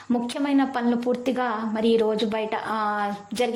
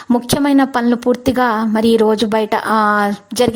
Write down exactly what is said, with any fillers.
ముఖ్యమైన పనులు పూర్తిగా మరి ఈరోజు బయట జరిగే